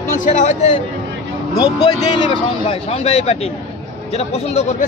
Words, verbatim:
সেটা হয়তো নব্বই দিয়ে নেবে শাওন ভাই শাওন ভাই এই পার্টি যেটা পছন্দ করবে